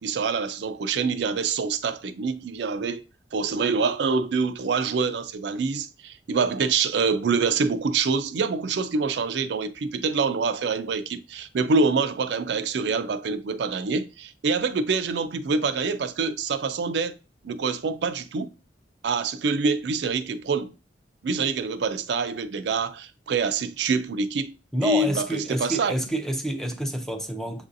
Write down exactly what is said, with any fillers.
il sera là la saison prochaine, il vient avec son staff technique, il vient avec, forcément, il aura un, deux ou trois joueurs dans ses valises, il va peut-être euh, bouleverser beaucoup de choses. Il y a beaucoup de choses qui vont changer, donc, et puis peut-être là, on aura affaire à une vraie équipe. Mais pour le moment, je crois quand même qu'avec ce Real, Mbappé ne pouvait pas gagner. Et avec le P S G non plus, il ne pouvait pas gagner parce que sa façon d'être ne correspond pas du tout à ce que lui, Luis Enrique prône. Luis Enrique ne veut pas des stars, il veut des gars prêts à se tuer pour l'équipe. Non, est-ce que c'est -ce pas que, ça. Est-ce que est-ce que est-ce que c'est forcément